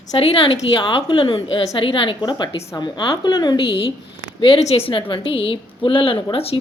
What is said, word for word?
శరీరానికి ఆకుల నుండి శరీరానికి కూడా పట్టిస్తాము. ఆకుల నుండి వేరు చేసినటువంటి పుల్లలను కూడా చీ